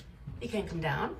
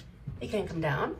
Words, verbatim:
They can come down.